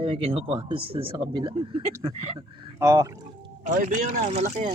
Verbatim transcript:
May kinukuha sa kabila. Oh. Okay, bayo na, malaki yan.